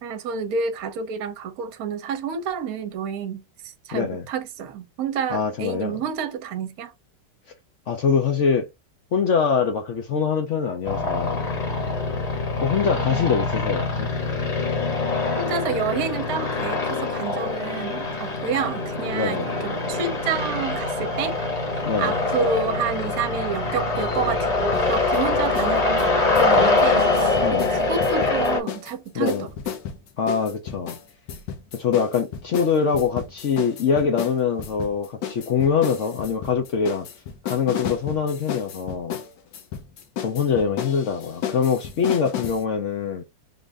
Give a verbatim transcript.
아, 저는 늘 가족이랑 가고, 저는 사실 혼자는 여행 잘 네네. 못하겠어요. 혼자, 아, A님은 정말요? 혼자도 다니세요? 아, 저도 사실 혼자를 막 그렇게 선호하는 편은 아니어서 어, 혼자 가신 적 있으세요, 혹시? 혼자서 여행을 따로 계획해서 간 적은 없고요. 그냥 네네. 이렇게 출장 갔을 때 네네. 앞으로 한 이, 삼 일 엮여, 엮어가지고 그렇게 혼자 다녀본 적은 있는데, 근데 음. 그것도 좀 잘 네네. 못하겠더라고요. 아, 그쵸. 저도 약간 친구들하고 같이 이야기 나누면서 같이 공유하면서 아니면 가족들이랑 가는 걸 좀 더 선호하는 편이어서 좀 혼자 여행은 힘들더라고요. 그러면 혹시 삐님 같은 경우에는